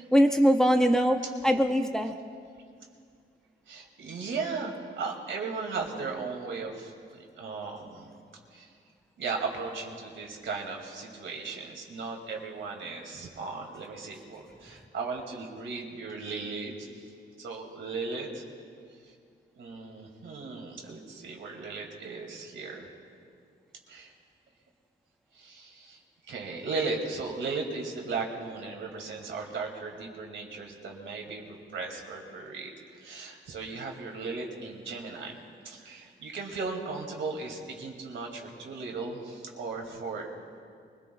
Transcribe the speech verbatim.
We need to move on, you know? I believe that. Yeah, uh, everyone has their own way of um yeah approaching to this kind of situations. Not everyone is on, let me see, well, I wanted to read your Lilith. So Lilith, hmm let's see where Lilith is here. Okay, Lilith. So Lilith is the black moon and it represents our darker, deeper natures that may be repressed or buried. So you have your Lilith in Gemini. You can feel uncomfortable if speaking too much or too little, or for